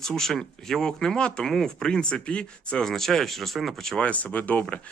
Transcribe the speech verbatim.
сушень гілок нема, тому, в принципі, це означає, що рослина почуває себе добре.